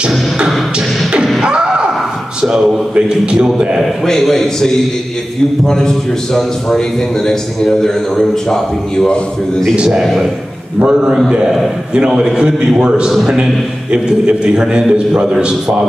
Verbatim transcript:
Ah! So they can kill Dad. Wait, wait. So you, if you punished your sons for anything, the next thing you know, they're in the room chopping you up through this. Exactly. Murdering Dad. You know, it could be worse. If the, if the Hernandez brothers' father